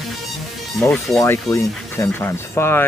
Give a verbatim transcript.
Most likely ten times five.